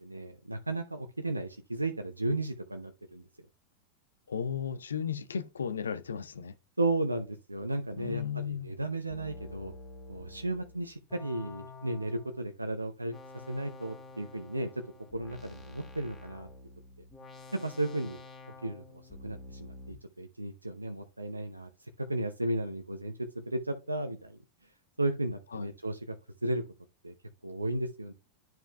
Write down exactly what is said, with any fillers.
でね、なかなか起きれないし、気づいたらじゅうにじとかになってるんですよ。おお、じゅうにじ結構寝られてますね。そうなんですよ。なんかうーね、やっぱりん。寝だめじゃないけど、こう週末にしっかりね、寝ることで体を回復させないとっていう風にね、ちょっと心の中でも思ってるのかなっていうことで、やっぱそういう風に起きるのが遅くなってしまって、ちょっといちにちをね、もったいないな、せっかくの休みなのに午前中潰れちゃったみたいに、そういう風になってね、はい。調子が崩れることって結構多いんですよ。